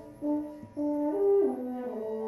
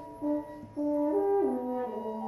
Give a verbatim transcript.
(no speech)